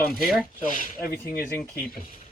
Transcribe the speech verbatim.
on here, so everything is in keeping.